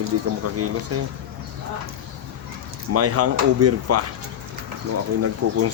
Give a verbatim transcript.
Hindi ka makakilos eh. May hangover pa. Nung ako'y nagkukons